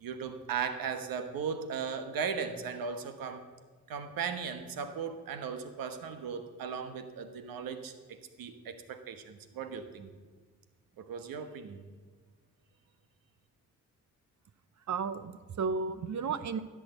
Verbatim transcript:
YouTube act as a both uh, guidance and also com- companion support and also personal growth along with uh, the knowledge expe- expectations. What do you think? What was your opinion? Uh, so, you know, in